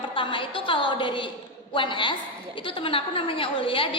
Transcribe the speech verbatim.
Pertama itu kalau dari U N S, ya. Itu temen aku namanya Ulia, dia